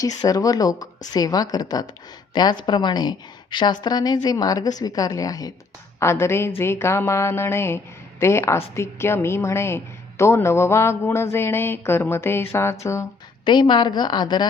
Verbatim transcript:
ची सर्व लोक सेवा करतात. त्याचप्रमाणे शास्त्राने जे मार्ग स्वीकारले आहेत, आदरे जे का मानणे ते आस्तिक्य मी म्हणे, तो नववा गुण जेणे कर्म ते साच. ते मार्ग आदरा